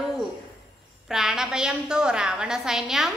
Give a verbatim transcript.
ప్రాణభయంతో రావణ సైన్యం